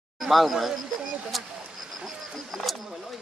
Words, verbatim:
Mau mà.